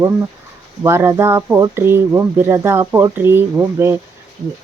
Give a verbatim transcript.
ஓம் வரதா போற்றி, ஓம் பிரதா போற்றி, ஓம் வே